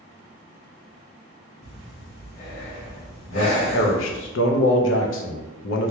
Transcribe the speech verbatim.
perished. Stonewall Jackson, one of